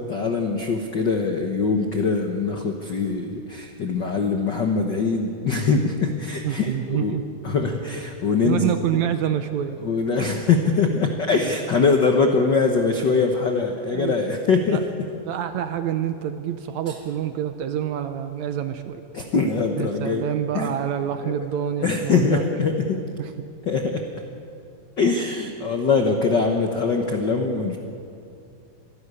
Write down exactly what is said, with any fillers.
تعالى نشوف كده يوم كده ناخد فيه المعلم محمد عيد و- نقعد وننزل. ناكل معزة شوية. ون- هنقدر ناكل معزة شوية في حلقة يا جدع. لا لا، أحلى حاجة إن أنت تجيب صحابك كلهم كده وتعزمهم على معزة مشوية. يا هتروح جاي. سلام بقى على اللحم الضاني المولع. والله لو كده يا عم تعالى نكلمه ونشوف.